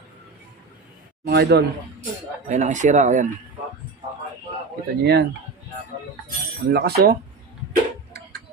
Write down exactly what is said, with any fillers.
Mga idol, ayan ang isira, ayan. Kita nyo yan. Ang lakas oh.